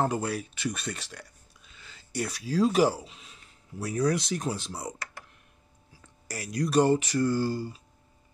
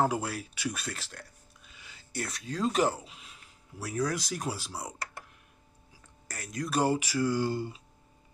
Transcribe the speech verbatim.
found a way to fix that. If you go, when you're in sequence mode, and you go to